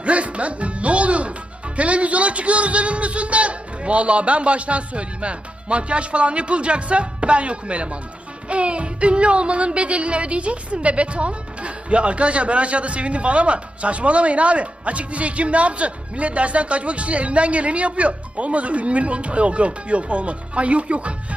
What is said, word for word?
Resmen ünlü oluyoruz. Televizyona çıkıyoruz ünlüsünden. Vallahi ben baştan söyleyeyim ha. Makyaj falan yapılacaksa ben yokum elemanlar. Ee, ünlü olmanın bedelini ödeyeceksin be beton. Ya arkadaşlar ben aşağıda sevindim falan ama saçmalamayın abi. Açık diyecek kim ne yapsın? Millet dersten kaçmak için elinden geleni yapıyor. Olmaz o ünlü yok yok yok olmaz. Ay yok yok.